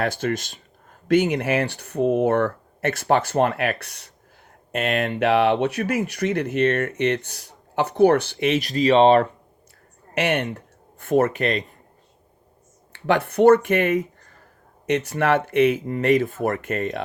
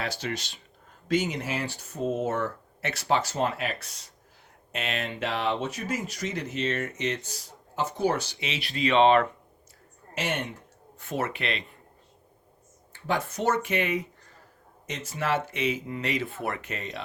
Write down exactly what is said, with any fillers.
remasters being enhanced for Xbox One X. And uh, what you're being treated here, it's, of course, H D R and four K. But four K, it's not a native four K.